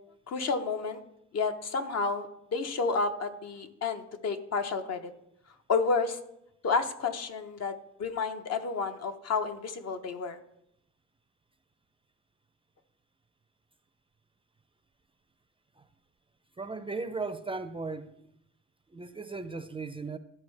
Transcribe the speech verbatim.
crucial moment, yet somehow they show up at the end to take partial credit. Or worse, to ask questions that remind everyone of how invisible they were. From a behavioral standpoint, this isn't just laziness.